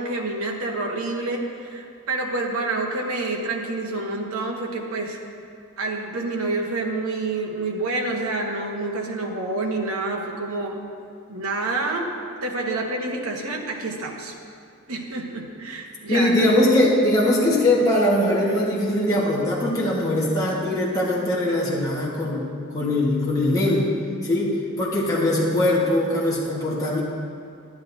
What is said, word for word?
que a mí me aterró horrible, pero pues bueno, algo que me tranquilizó un montón fue que pues, al, pues mi novio fue muy, muy bueno, o sea, no, nunca se enojó ni nada, fue como, nada, te falló la planificación, aquí estamos. Ya. Y digamos que, digamos que es que para la mujer es más difícil de afrontar porque la mujer está directamente relacionada con, con, el, con el nene, ¿sí? Porque cambia su cuerpo, cambia su comportamiento.